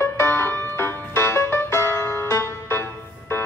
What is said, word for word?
(no speech)